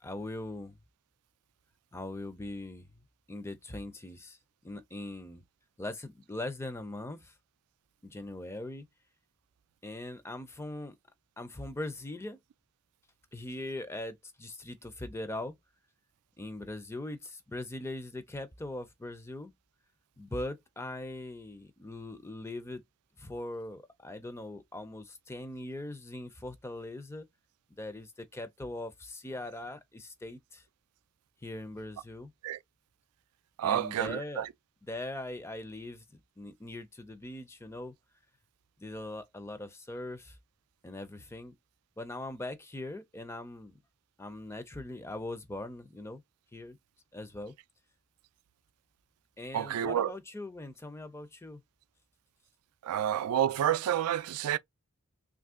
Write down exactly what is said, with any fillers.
I will I will be in the twenties in in less less than a month, January, and I'm from I'm from Brasília, here at Distrito Federal in Brazil. It's Brasília is the capital of Brazil, but I l- lived for I don't know almost ten years in Fortaleza, that is the capital of Ceará state here in Brazil, and Okay, there understand. there I I lived n- near to the beach, you know, did a, lo- a lot of surf and everything. But now I'm back here, and I'm I'm naturally I was born, you know, here as well. And Okay, what well, about you, man? Tell me about you. uh, well, first I would like to say